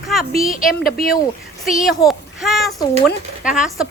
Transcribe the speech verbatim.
ค่ะ บี เอ็ม ดับเบิลยู ซี หก ห้าศูนย์ นะคะ